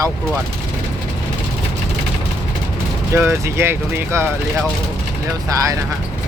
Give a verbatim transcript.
เอากรวดเจอสี่แยกตรงนี้ก็เลี้ยวเลี้ยวซ้ายนะฮะ